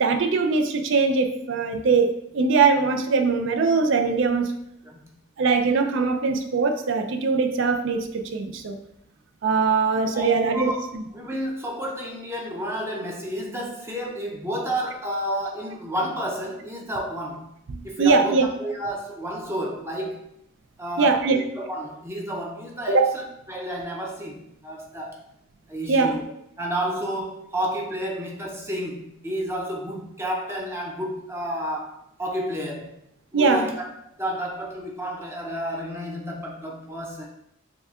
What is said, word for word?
The attitude needs to change if uh, they India wants to get more medals and India wants like you know come up in sports. The attitude itself needs to change. So, uh, so yeah, that is we will support the Indian Ronaldo and Messi. Is the same. If both are uh, in one person, is the one. If we are yeah, both the yeah, players, one soul, like uh, yeah, he's yeah, the one. He's the one. He's the excellent player I never seen. That's the issue. yeah, And also hockey player Mister Singh. He is also good captain and good uh, hockey player. Who is yeah. that? That, that particular we can't uh, recognize that particular person.